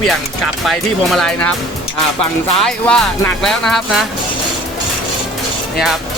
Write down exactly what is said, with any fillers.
เบี่ยงกลับไปที่พวงมาลัยนะครับอ่าฝั่งซ้ายว่าหนักแล้วนะครับนะนี่ครับ